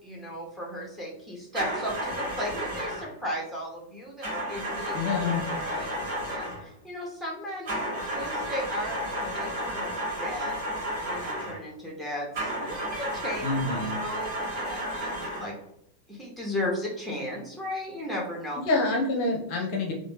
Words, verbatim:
you know, for her sake, he steps up to the plate and they surprise all of you. They usually doesn't surprise you. You know, some men, once they are, they turn into dads, when they turn into dads, they change, you Mhm. know, and like, he deserves a chance, right? You never know. Yeah, I'm gonna I'm gonna get